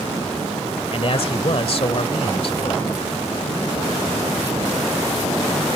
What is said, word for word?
And as he was, so are we in this world.